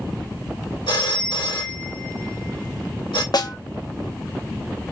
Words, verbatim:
(no speech)